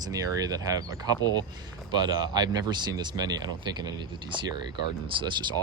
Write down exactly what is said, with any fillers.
in the area that have a couple, but uh, I've never seen this many, I don't think, in any of the D C area gardens. So that's just awesome.